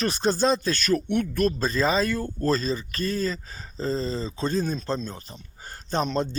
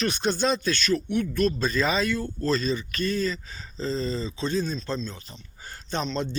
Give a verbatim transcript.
хочу сказати, що удобряю огірки е, корінним помітом. Там